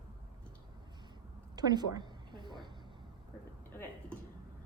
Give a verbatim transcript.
twenty-four. twenty-four. Perfect. Okay.